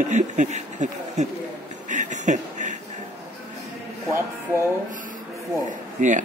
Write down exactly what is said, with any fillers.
Quad four four. Yeah.